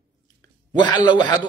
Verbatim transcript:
wax alla waxaad